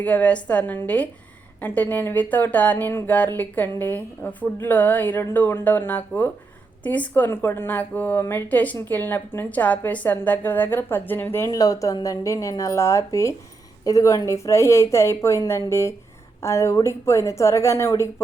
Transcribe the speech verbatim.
ఇక వేస్తానండి. అంటే నేను వితౌట్ ఆనియన్ గార్లిక్ అండి, ఫుడ్లో ఈ రెండు ఉండవు నాకు. తీసుకొని కూడా నాకు మెడిటేషన్కి వెళ్ళినప్పటి నుంచి ఆపేసాను. దగ్గర దగ్గర పద్దెనిమిది ఏళ్ళు అవుతుందండి నేను అలా ఆపి. ఇదిగోండి ఫ్రై అయితే అయిపోయిందండి, అది ఉడికిపోయింది, త్వరగానే ఉడికిపోయింది.